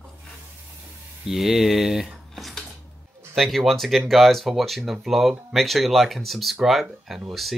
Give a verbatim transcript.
Yeah. Thank you once again, guys, for watching the vlog. Make sure you like and subscribe, and we'll see you.